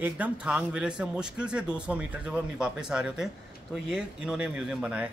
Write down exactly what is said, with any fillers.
एकदम थांग विलेज से मुश्किल से दो सौ मीटर जब हम वापस आ रहे होते हैं तो ये इन्होंने म्यूजियम बनाया है।